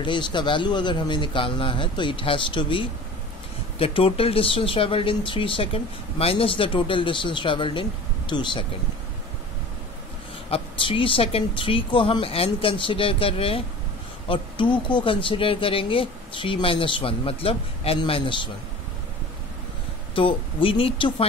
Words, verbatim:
इसका वैल्यू अगर हमें निकालना है तो it has to be the total distance travelled in three second minus the total distance travelled in to second. अब थ्री सेकेंड, थ्री को हम n कंसिडर कर रहे हैं और टू को कंसिडर करेंगे थ्री माइनस वन, मतलब n माइनस वन। तो वी नीड टू फाइंड